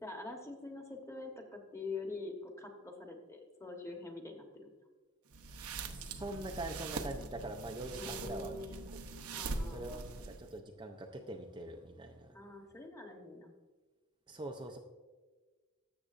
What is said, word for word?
じゃあ、あらしずの説明とかっていうより、こうカットされて総集編みたいになってるんだ。そんな感じ、そんな感じ。だからまあよじかんぐらいは結構、それをなんかちょっと時間かけて見てるみたいな。ああ、それならいいな。そうそうそう。